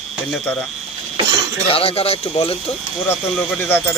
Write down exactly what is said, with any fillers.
এনে তারা কারা কারা একটু বলেন তো পুরাতন লোকটি যায়